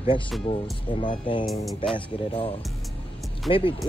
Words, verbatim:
vegetables in my thing basket at all. Maybe